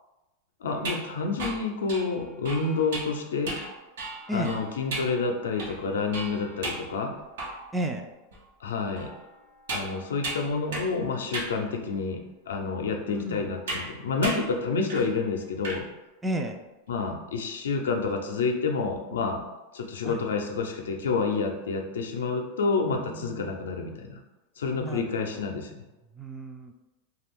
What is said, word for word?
あ、もう単純にこう、運動として、ええ。あの、筋トレだったりとか、ランニングだったりとかええ。はい。あの、そういったものを、ま、習慣的に、あの、やっていきたいなっていう。ま、何個か試してはいるんですけど、ええ。まあ、いっしゅうかんとか続いても、まあ、ちょっと仕はい。事が忙しくて、今日はいいやってやってしまうと、また続かなくなるみたいな、それの繰なるり返しなんですよね。うーん。